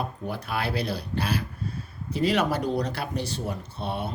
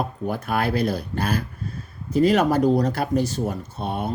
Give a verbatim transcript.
หัวท้ายไว้เลยนะทีนี้เรามาดูนะครับในส่วนของ